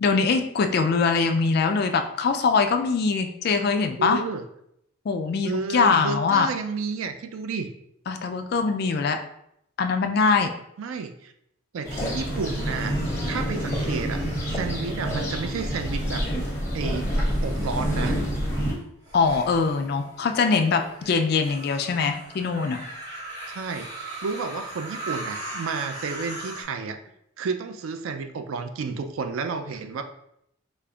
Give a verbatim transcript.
เดี๋ยวนี้ไอ้ก๋วยเตี๋ยวเรืออะไรยังมีแล้วเลยแบบข้าวซอยก็มีเจเคยเห็นเปล่า เออโอ้โฮมีเอทุกออย่างเบอร์เกแล้วอะอร์ยังมีอะคิดดูดิอาแต่เบอร์เกอร์มันมีอยู่แล้วอันนั้นมันง่ายไม่แต่ที่ญี่ปุ่นนะถ้าไปสังเกตอะแซนด์วิชอะมันจะไม่ใช่แซนด์วิชแบบไอ้แบบอบร้อนนะอ๋อเออเนาะเขาจะเน้นแบบเย็นๆอย่างเดียวใช่ไหมที่นู่นน่ะใช่รู้เปล่าว่าคนญี่ปุ่นน่ะมาเซเว่นที่ไทยอะคือต้องซื้อแซนด์วิชอบร้อนกินทุกคนแล้วเราเห็นว่า